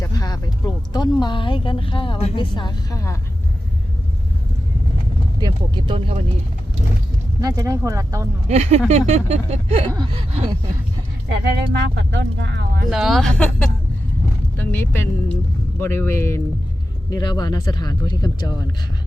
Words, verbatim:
จะพาไปปลูกต้นไม้กันค่ะวันวิสาขะเตรียมปลูกกี่ต้นคะวันนี้น่าจะได้คนละต้น แต่ถ้าได้มากกว่าต้นก็เอาเนาะ ตรงนี้เป็นบริเวณนิรวานสถานโพธิคำจรค่ะ